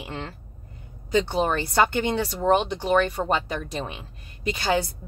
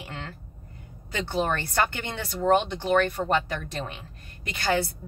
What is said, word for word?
the glory. Stop giving this world the glory for what they're doing, because